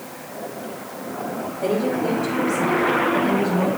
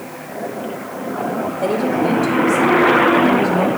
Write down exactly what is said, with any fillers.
Then he took the entire set, and there was no